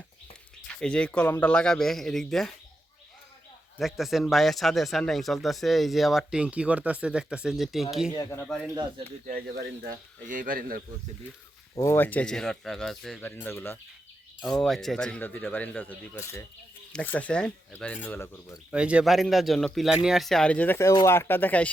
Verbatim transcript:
এই যে কলমটা লাগাবে এদিক দিয়ে দেখতেছেন ভাইয়ের ছাদে স্যান্ডিং চলতেছে এই যে আবার ট্যাঙ্কি করতেছে দেখতেছেন যে ট্যাঙ্কি এখানে বারিন্দা আছে দুইটা এই যে বারিন্দা এই যে এই বারিন্দা করছে দি ও আচ্ছা আচ্ছা রড টাকা আছে বারিন্দাগুলা ও আচ্ছা আচ্ছা বারিন্দা দুইটা বারিন্দা আছে দুই পাশে দেখতেছেন এই বারিন্দাগুলা করব ওই যে বারিন্দার জন্য পিলার নিয়ে আসছে আর এই যে দেখো ও আটটা দেখাই